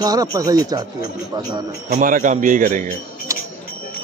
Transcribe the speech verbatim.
सारा पैसा ये चाहते हैं अपने पास आना। हमारा काम भी यही करेंगे।